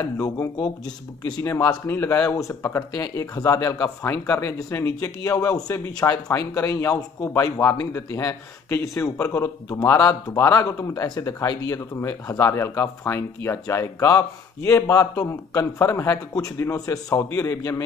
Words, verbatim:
लोगों को, जिस किसी ने मास्क नहीं लगाया वो उसे पकड़ते हैं, एक हजार रियाल का फाइन कर रहे हैं, जिसने नीचे किया हुआ है उससे भी शायद फाइन करें या उसको बाई वार्निंग देते हैं कि इसे ऊपर करो, दोबारा दोबारा अगर तुम ऐसे दिखाई दिए तो तुम्हें हजार रियाल का फाइन किया जाएगा। ये बात तो कन्फर्म है कि कुछ दिनों से सऊदी अरेबिया में